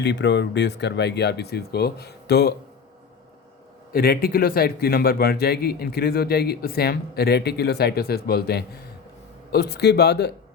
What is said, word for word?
Produce करवाएगी आप इस चीज़ को, तो रेटिकुलोसाइट की नंबर बढ़ जाएगी, इंक्रीज हो जाएगी, उसे हम रेटिकुलोसाइटोसिस बोलते हैं। उसके बाद